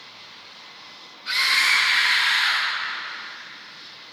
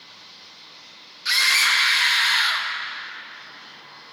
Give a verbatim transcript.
(no speech)